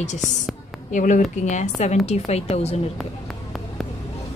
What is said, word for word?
எவ்வளவு இருக்குங்க seventy-five thousand இருக்கு